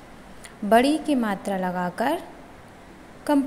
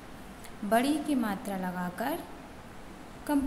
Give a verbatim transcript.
बड़ी की मात्रा लगाकर